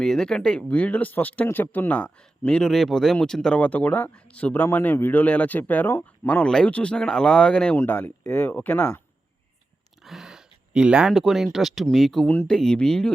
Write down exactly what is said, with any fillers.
ఎందుకంటే వీడియోలో స్పష్టంగా చెప్తున్నా, మీరు రేపు ఉదయం వచ్చిన తర్వాత కూడా సుబ్రహ్మణ్యం వీడియోలో ఎలా చెప్పారో మనం లైవ్ చూసినా కానీ అలాగనే ఉండాలి. ఏ ఓకేనా? ఈ ల్యాండ్ కొనే ఇంట్రెస్ట్ మీకు ఉంటే ఈ వీడియో